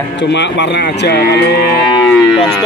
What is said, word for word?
Cuma warna aja kalau